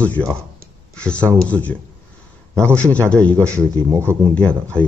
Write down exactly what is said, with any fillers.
四具啊，十三路四具，然后剩下这一个是给模块供电的，还有